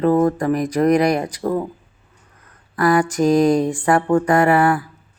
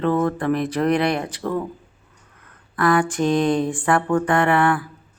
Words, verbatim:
મિત્રો તમે જોઈ રહ્યા છો આ છે સાપુતારા